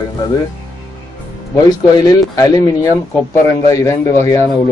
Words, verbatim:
வருகின்றது. வாய்ஸ் கோயிலில் aluminium, copper என்ற இரண்டு வகையான